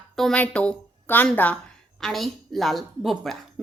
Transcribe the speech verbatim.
Tomato, कांदा आणि लाल भोपळा.